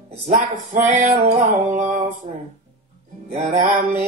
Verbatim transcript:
It's like a friend, a long lost friend. God, I miss